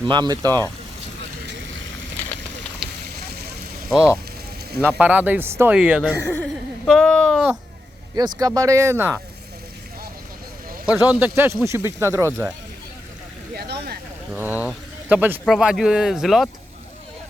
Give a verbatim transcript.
Mamy to. O, na paradę już stoi jeden. O, jest kabaryna. Porządek też musi być na drodze. Wiadome. No. To będziesz prowadził zlot?